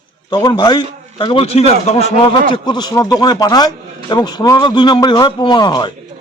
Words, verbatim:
তখন ভাই তাকে বলে ঠিক আছে, তখন সোনাটা চেক করতে সোনার দোকানে পাঠায় এবং সোনাটা দুই নম্বরই ভাবে প্রমাণ হয়।